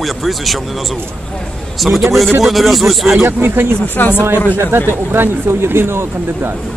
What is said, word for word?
Я прізвищем не назову. Саме тому я не буду нав'язувати свою думку. А як механізм має виглядати обрання цього єдиного кандидата?